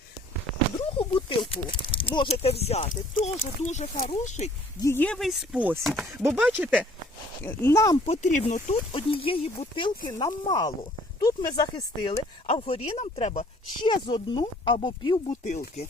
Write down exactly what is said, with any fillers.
Другу бутилку можете взяти. Теж дуже хороший дієвий спосіб. Бо бачите, нам потрібно тут однієї бутилки нам мало. Тут ми захистили, а вгорі нам треба ще з одну або пів бутилки.